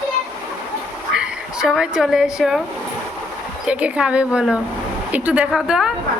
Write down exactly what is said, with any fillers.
সবাই চলে এসো, কে কে খাবে বলো, একটু দেখাও তো।